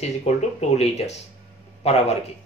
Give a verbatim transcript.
is equal to two liters per hour ki.